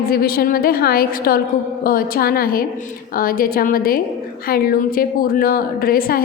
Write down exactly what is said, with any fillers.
एक्झिबिशनमध्ये हा एक स्टॉल खूप छान आहे, ज्याच्यामध्ये हँडलूमचे पूर्ण ड्रेस आहेत.